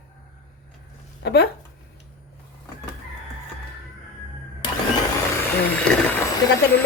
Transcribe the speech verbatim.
Apa? Hmm. Kita kacau dulu.